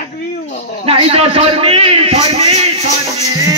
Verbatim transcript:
नहीं तो शर्मी शर्मी शर्मी